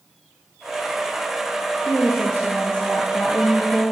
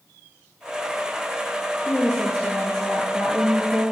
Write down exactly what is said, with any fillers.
Io mi sento innamorata, ogni